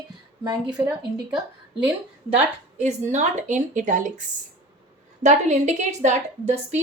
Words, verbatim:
Mangifera indica Linn. That is not in italics. That will indicate that the species